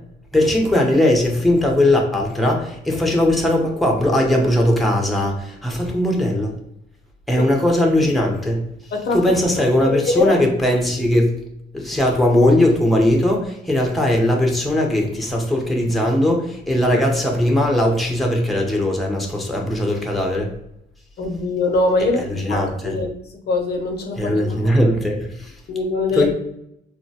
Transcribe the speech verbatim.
Per cinque anni lei si è finta quell'altra e faceva questa roba qua, ah, gli ha bruciato casa, ha fatto un bordello. È una cosa allucinante. Tu pensa a stare con una persona che pensi che sia tua moglie o tuo marito, in realtà è la persona che ti sta stalkerizzando e la ragazza prima l'ha uccisa perché era gelosa e ha nascosto, ha bruciato il cadavere. Oddio, no, ma io è allucinante. Queste cose non ce la faccio. È allucinante.